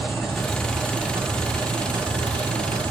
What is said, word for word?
(no speech)